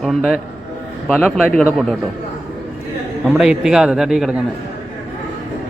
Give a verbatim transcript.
അതുകൊണ്ട് പല ഫ്ലൈറ്റ് കിടപ്പുണ്ട് കേട്ടോ. നമ്മുടെ ഇത്തിഹാദ് അതായിട്ട് ഈ കിടക്കുന്നത്